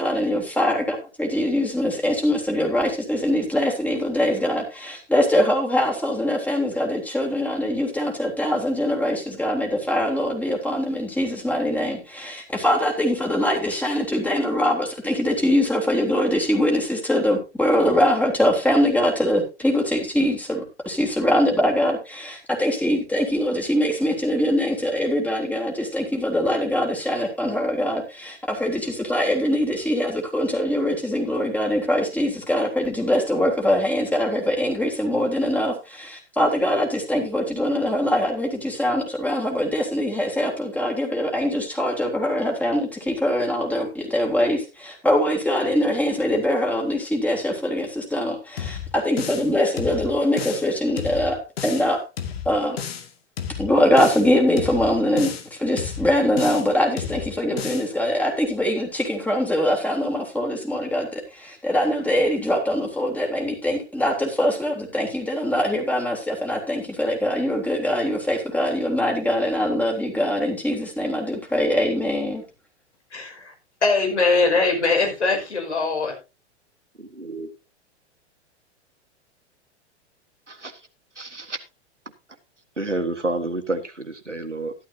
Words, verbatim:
God, and your fire, God. I pray that you use them as instruments of your righteousness in these last and evil days, God. Bless their whole households and their families, God, their children, God, their youth down to a thousand generations, God. May the fire of the Lord be upon them in Jesus' mighty name. And Father, I thank you for the light that's shining through Dana Roberts. I thank you that you use her for your glory, that she witnesses to the world around her, to her family, God, to the people she, she, she's surrounded by, God. I think she, thank you, Lord, that she makes mention of your name to everybody, God. I just thank you for the light of God that's shining upon her, God. I pray that you supply every need that she has according to your riches and glory, God, in Christ Jesus, God. I pray that you bless the work of her hands, God. I pray for increase and more than enough. Father God, I just thank you for what you're doing in her life. I pray that you surround her with destiny has helped her, God. Give her angels charge over her and her family to keep her in all their, their ways. Her ways, God, in their hands, may they bear her up, lest she dash her foot against the stone. I thank you for the blessings of the Lord. Make us rich and, uh, and not, uh, Lord God, forgive me for mumbling and for just rattling on, but I just thank you for your goodness, God. I thank you for even the chicken crumbs that I found on my floor this morning, God, that, that I know that Eddie dropped on the floor. That made me think, not to fuss, but to thank you that I'm not here by myself, and I thank you for that, God. You're a good God. You're a faithful God. You're a mighty God, and I love you, God. In Jesus' name I do pray. Amen. Amen. Amen. Thank you, Lord. Heavenly Father, we thank you for this day, Lord.